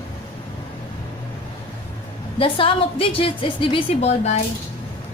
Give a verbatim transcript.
The sum of digits is divisible by